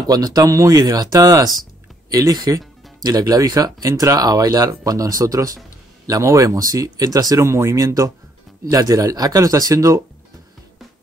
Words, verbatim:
Cuando están muy desgastadas, el eje de la clavija entra a bailar cuando nosotros la movemos, ¿sí? Entra a hacer un movimiento lateral. Acá lo está haciendo